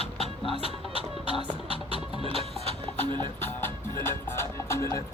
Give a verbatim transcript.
pass it, pass it, to the left, to the left, to the left, to the left.